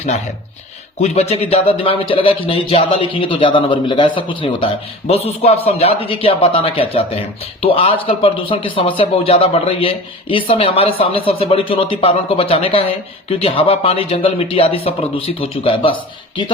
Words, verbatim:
लिखना है। कुछ बच्चे के ज्यादा दिमाग में चलेगा कि नहीं ज्यादा लिखेंगे तो ज्यादा नंबर मिलेगा, ऐसा कुछ नहीं होता है। बस उसको आप समझा दीजिए कि आप बताना क्या चाहते हैं। तो आजकल प्रदूषण की समस्या बहुत ज्यादा बढ़ रही है। इस समय हमारे सामने सबसे बड़ी चुनौती पर्यावरण को बचाने का है, क्योंकि हवा, पानी, जंगल, मिट्टी आदि सब प्रदूषित हो चुका है। बस कितना